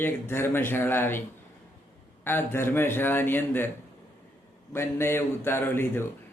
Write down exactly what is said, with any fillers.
એક ધર્મશાળા આવી. આ ધર્મશાળાની અંદર બંનેએ ઉતારો લીધો.